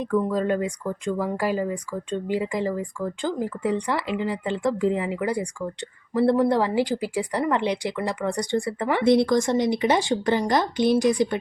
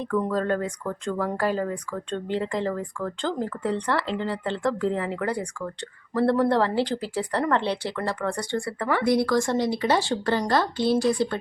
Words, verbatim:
గోంగూరలో వేసుకోవచ్చు, వంకాయలో వేసుకోవచ్చు, బీరకాయలో వేసుకోవచ్చు. మీకు తెలుసా ఎండు నెత్తలతో బిర్యానీ కూడా చేసుకోవచ్చు. ముందు ముందు అవన్నీ చూపించేస్తాను. మరి లేట్ చేయకుండా ప్రాసెస్ చూసేద్దామా. దీనికోసం నేను ఇక్కడ శుభ్రంగా క్లీన్ చేసి